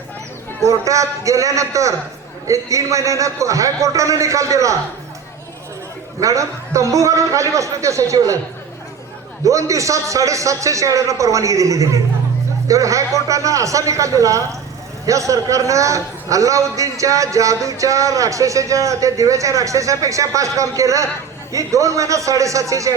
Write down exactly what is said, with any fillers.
कोर्टात गेल्यानंतर एक तीन महिन्यानं हायकोर्टाने निकाल दिला, मॅडम तंबू घालून खाली बसलो त्या सचिवालय. दोन दिवसात साडेसातशे शेळ्यांना परवानगी दिली दिली. त्यावेळी हायकोर्टानं असा निकाल दिला, या सरकारनं अल्लाउद्दीनच्या जादूच्या राक्षसाच्या त्या दिव्याच्या राक्षसापेक्षा फास्ट काम केलं की दोन महिन्यात साडेसातशे